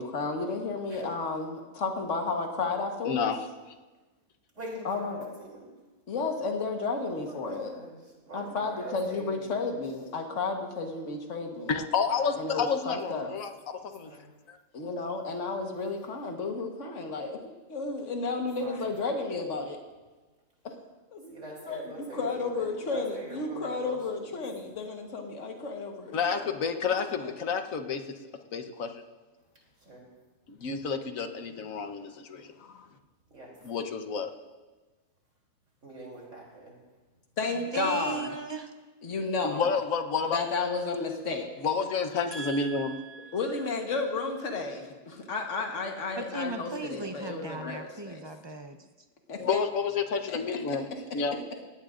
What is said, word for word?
Crown, you didn't hear me um talking about how I cried afterwards? No. Wait, all right. Yes, and they're dragging me for it. I cried because you betrayed me. I cried because you betrayed me. Oh, I was, I was never. I was talking to you. You know, and I was really crying, boo-hoo crying, like, and now the niggas are dragging me about it. See, that's you cried over a tranny. You cried over a tranny. They're gonna tell me I cried over. Can I ask a ba- Can I ask a Can I ask a basic a basic question? Sure. Do you feel like you've done anything wrong in this situation? Yes. Which was what? Meeting with Batman. Thank God. You know what, what, what about, that that was a mistake. What was your intentions of meeting him? Willie, man, good room today. I I I I. Fatima, please leave him down there, please. I beg. What was what was your intention of meeting him? Yeah.